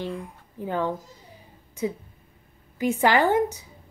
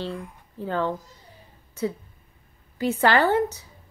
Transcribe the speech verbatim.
you know, to be silent